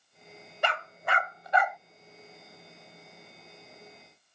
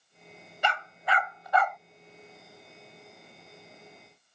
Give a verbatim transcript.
(no speech)